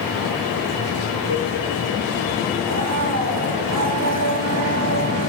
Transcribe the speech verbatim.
(no speech)